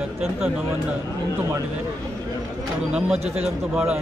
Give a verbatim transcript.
ಅತ್ಯಂತ ನೋವನ್ನು ಉಂಟು ಮಾಡಿದೆ. ಅದು ನಮ್ಮ ಜೊತೆಗಂತೂ ಭಾಳ